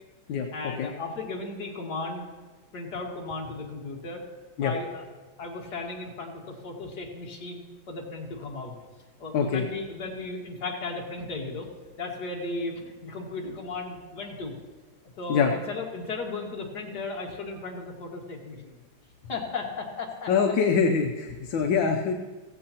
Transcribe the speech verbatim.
Yeah. And Okay. after giving the command, printout command to the computer, I Yeah. I was standing in front of the photostat machine for the print to come out. Uh, When Okay. we when we in fact had a printer, you know, that's where the computer command went to. So Yeah. instead of instead of going to the printer, I stood in front of the photostat machine. Okay. So yeah.